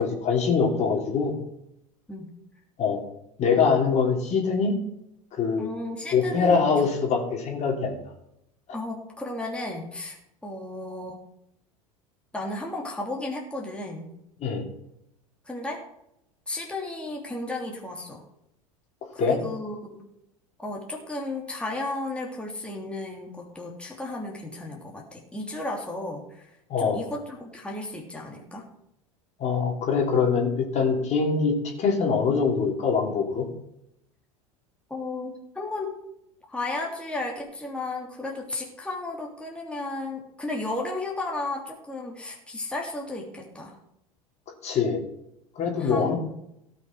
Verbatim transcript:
아직 관심이 없어가지고 음. 어 내가 아는 건 시드니 그 음, 오페라 시드니 좋. 하우스밖에 생각이 안 나. 어, 그러면은, 어, 나는 한번 가보긴 했거든. 응. 근데 시드니 굉장히 좋았어. 그래? 그리고, 어, 조금 자연을 볼 수 있는 것도 추가하면 괜찮을 것 같아. 이 주라서 좀 어. 이것저것 다닐 수 있지 않을까? 어, 그래. 그러면 일단 비행기 티켓은 어느 정도일까? 왕복으로? 어, 한번 봐야지 알겠지만, 그래도 직항으로 끊으면, 근데 여름 휴가라 조금 비쌀 수도 있겠다. 그치. 그래도 뭐, 한,